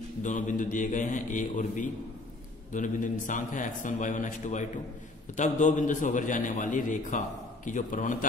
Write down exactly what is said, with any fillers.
दोनों बिंदु दिए गए हैं ए और बी, दोनों बिंदु निर्देशांक है x one Y one x to Y to. तो तब दो बिंदु से होकर जाने वाली रेखा की जो प्रवणता